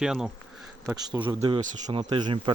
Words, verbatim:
Так що вже дивився, що на тиждень